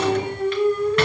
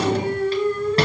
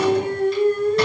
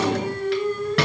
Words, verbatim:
(no speech)